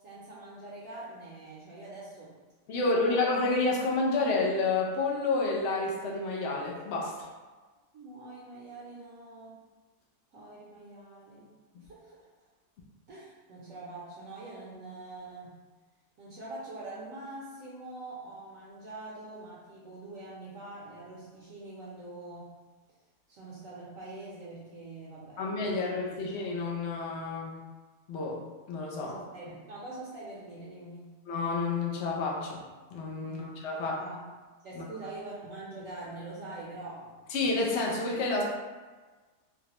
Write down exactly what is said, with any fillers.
senza mangiare carne, cioè io adesso Io l'unica cosa che riesco a mangiare è il pollo e la rista di maiale, basta. no, i maiali no, oh, i maiali. Non ce la faccio, no, io non, non ce la faccio, guarda, al massimo ho mangiato, ma tipo due anni fa, gli arrosticini quando sono stata al paese, perché vabbè, A me gli arrosticini non... Boh, non lo cosa so. stai, no, cosa stai per dire? Dimmi. No, non, non ce la faccio. Non, non ce la No, faccio. no, cioè No. scusa, io mangio carne, lo sai, però Sì, nel senso, perché la...